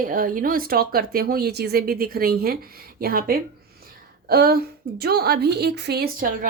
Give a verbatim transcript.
You know stock करते हो, ये चीज़ें भी दिख रही हैं यहाँ पे। uh, जो अभी एक फेज चल रहा